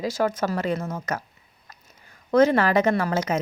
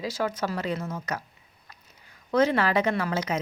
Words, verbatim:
Short summary ഒന്ന് നോക്കാം. ഒരു നാടകം നമ്മളെ